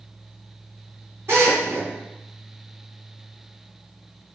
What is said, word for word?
(no speech)